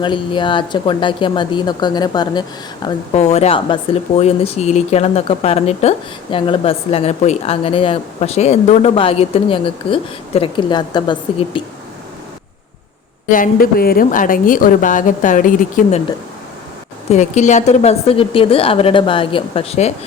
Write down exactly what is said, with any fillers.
നിങ്ങളില്ല അച്ഛൻ കൊണ്ടാക്കിയാൽ മതി എന്നൊക്കെ അങ്ങനെ പറഞ്ഞ് അവൻ പോരാ ബസ്സിൽ പോയി ഒന്ന് ശീലിക്കണം എന്നൊക്കെ പറഞ്ഞിട്ട് ഞങ്ങൾ ബസ്സിൽ അങ്ങനെ പോയി. അങ്ങനെ പക്ഷേ എന്തുകൊണ്ട് ഭാഗ്യത്തിന് ഞങ്ങൾക്ക് തിരക്കില്ലാത്ത ബസ് കിട്ടി. രണ്ടു പേരും അടങ്ങി ഒരു ഭാഗത്ത് അവിടെ ഇരിക്കുന്നുണ്ട്. തിരക്കില്ലാത്തൊരു ബസ് കിട്ടിയത് അവരുടെ ഭാഗ്യം. പക്ഷേ